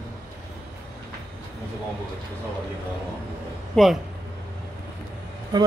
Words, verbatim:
Why?